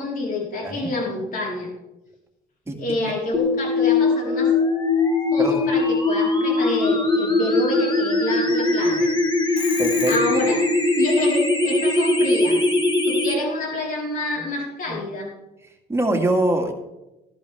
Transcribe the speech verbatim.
directa en la montaña. Y, eh, hay que buscar, te voy a pasar unas fotos para que puedas eh, ver lo bella que es la, la playa. Perfecto. Ahora, y es, estas son frías. ¿Tú quieres una playa más, más cálida? No, yo,